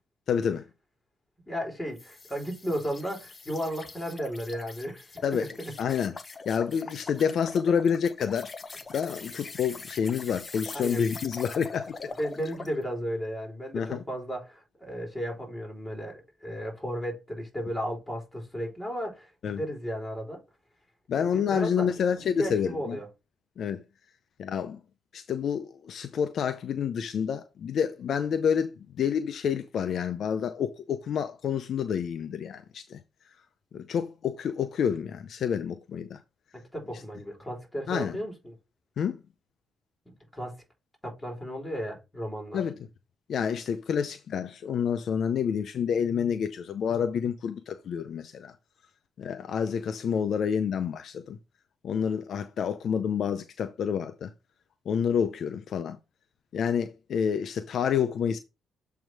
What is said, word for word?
Tabii tabii. Ya şey, ya gitmiyorsan da yuvarlak falan derler yani. Tabii. Aynen. Ya bu işte defansta durabilecek kadar da futbol şeyimiz var. Pozisyon Aynen. bilgimiz var yani. Be benimki de biraz öyle yani. Ben de çok fazla e, şey yapamıyorum böyle e, forvettir işte böyle alt pastır sürekli ama Evet. gideriz yani arada. Ben onun Biraz haricinde da mesela şey de ihtiyaç gibi severim ya. oluyor. Evet. Ya işte bu spor takibinin dışında bir de bende böyle deli bir şeylik var yani. Bazen oku- okuma konusunda da iyiyimdir yani işte. Çok oku okuyorum yani. Severim okumayı da. Ha, kitap okuma İşte. gibi. Klasikler falan Aynen. okuyor musun? Hı? Klasik kitaplar falan oluyor ya, romanlar. Tabii tabii. Yani işte klasikler. Ondan sonra ne bileyim şimdi elime ne geçiyorsa. Bu ara bilim kurgu takılıyorum mesela. Ee, Isaac Asimov'lara yeniden başladım. Onların hatta okumadığım bazı kitapları vardı. Onları okuyorum falan. Yani e, işte tarih okumayı